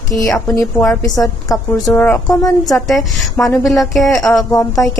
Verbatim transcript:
কি আপুনি পোৱাৰ পিছত কাপোৰযোৰ অকমান যাতে মানুহবিলাকে গম পায়